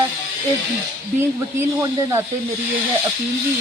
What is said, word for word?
ਇੱਕ ਬੀਇੰਗ ਵਕੀਲ ਹੋਣ ਦੇ ਨਾਤੇ ਮੇਰੀ ਇਹ ਅਪੀਲ ਵੀ